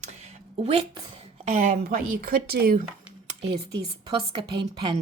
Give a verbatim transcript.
With um, what you could do is these Posca paint pens.